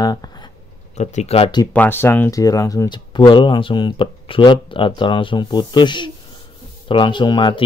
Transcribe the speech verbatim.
ketika dipasang dia langsung jebol, langsung pedot atau langsung putus atau langsung mati.